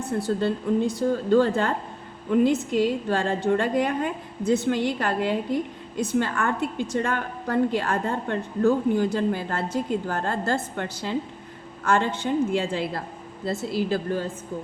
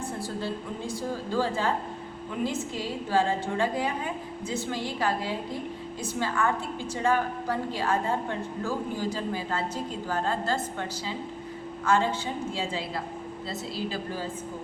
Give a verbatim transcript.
संशोधन उन्नीस सौ दो हज़ार उन्नीस के द्वारा जोड़ा गया है, जिसमें ये कहा गया है कि इसमें आर्थिक पिछड़ापन के आधार पर लोक नियोजन में राज्य के द्वारा दस परसेंट आरक्षण दिया जाएगा, जैसे ई डब्ल्यू एस को।